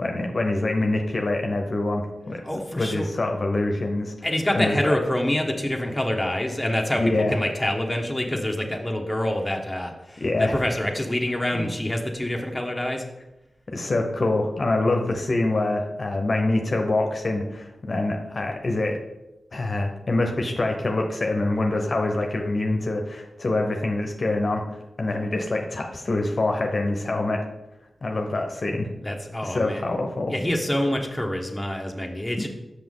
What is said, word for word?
when it, when he's like manipulating everyone with, oh, with sure. his sort of illusions. And he's got and that heterochromia, like, the two different colored eyes, and that's how people yeah. can like tell eventually, because there's like that little girl that uh, yeah. that Professor X is leading around, and she has the two different colored eyes. It's so cool, and I love the scene where uh, Magneto walks in, and then uh, is it uh, it must be Stryker looks at him and wonders how he's like immune to to everything that's going on, and then he just like taps through his forehead in his helmet. I love that scene. That's oh, so man. powerful. Yeah, he has so much charisma as Magneto.